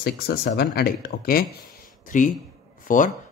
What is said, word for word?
six, seven and eight. Okay, three, four,